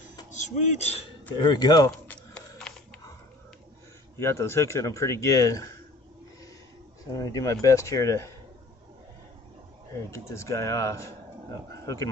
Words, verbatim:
Sweet. There we go. You got those hooks in them pretty good. So I'm going to do my best here to get this guy off. Oh, hooking